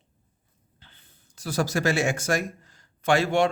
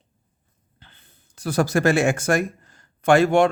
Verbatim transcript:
तो सबसे पहले एक्स आई फाइव और